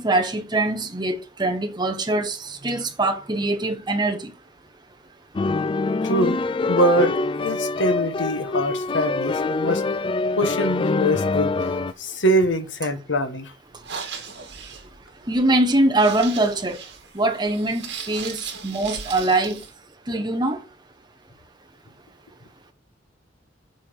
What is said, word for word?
Flashy trends yet trendy cultures still spark creative energy. True, but instability hurts families who must question investment, savings, and planning. You mentioned urban culture. What element feels most alive to you now?